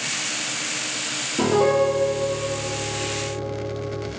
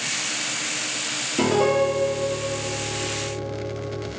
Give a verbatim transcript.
(no speech)